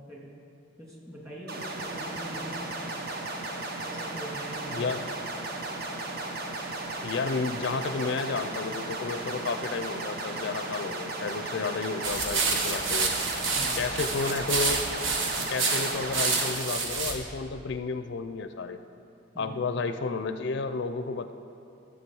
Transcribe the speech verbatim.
बताइए यार यार जहाँ तक मैं जानता हूँ तो मेरे को काफ़ी टाइम हो गया था, ग्यारह साल हो गया शायद, उससे ज़्यादा ही हो गया था इसको चलाते हुए। कैसे फ़ोन है तो कैसे नहीं, तो अगर आईफोन की बात करो, आईफोन तो प्रीमियम फ़ोन ही है सारे, आपके पास आईफोन होना चाहिए और लोगों को पता